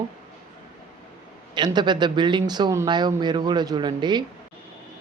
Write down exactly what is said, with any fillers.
ఎంత పెద్ద బిల్డింగ్స్ ఉన్నాయో మీరు కూడా చూడండి.